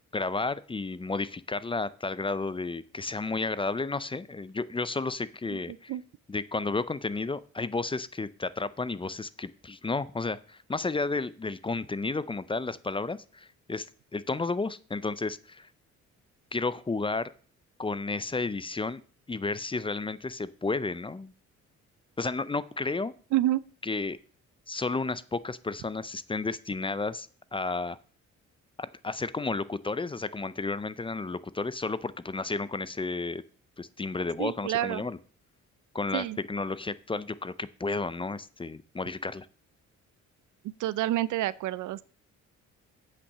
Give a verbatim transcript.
grabar y modificarla a tal grado de que sea muy agradable, no sé. eh, Yo, yo solo sé que de cuando veo contenido hay voces que te atrapan y voces que pues no. O sea, más allá del, del contenido como tal, las palabras, es el tono de voz. Entonces, quiero jugar con esa edición y ver si realmente se puede, ¿no? O sea, no, no creo Ujú. que solo unas pocas personas estén destinadas a, a, a ser como locutores, o sea, como anteriormente eran los locutores, solo porque pues nacieron con ese pues, timbre de voz, Sí, o no sé cómo claro. llamarlo. Con la Sí, tecnología actual yo creo que puedo, ¿no? Este, modificarla. totalmente de acuerdo.